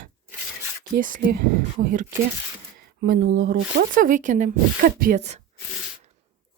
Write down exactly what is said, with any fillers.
кислі огірки минулого року. А це викинемо. Капець.